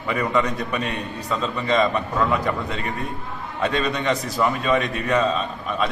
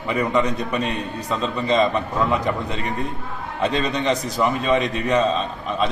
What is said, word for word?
మరి ఉంటారని చెప్పని ఈ సందర్భంగా మన పురాణాలు చెప్పడం జరిగింది. అదేవిధంగా శ్రీ స్వామిజీ వారి దివ్య